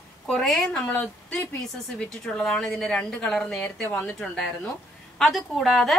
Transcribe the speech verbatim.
കുറെ നമ്മൾ ഒത്തിരി പീസസ് വിറ്റിട്ടുള്ളതാണ്. ഇതിന്റെ രണ്ട് കളർ നേരത്തെ വന്നിട്ടുണ്ടായിരുന്നു. അതുകൂടാതെ